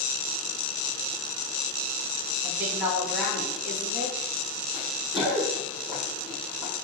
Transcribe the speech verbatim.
A big melodrama, isn't it?